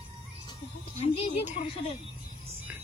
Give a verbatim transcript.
Nanti dia kurus sudah.